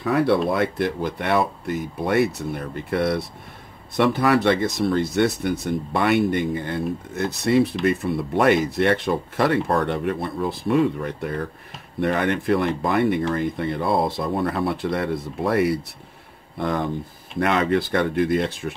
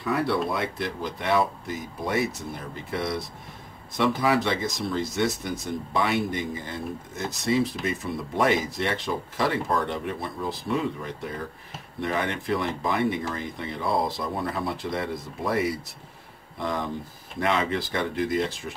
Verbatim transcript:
kind of liked it without the blades in there, because sometimes I get some resistance in binding, and it seems to be from the blades. The actual cutting part of it, it went real smooth right there. And there I didn't feel any binding or anything at all, so I wonder how much of that is the blades. Um, now I've just got to do the extra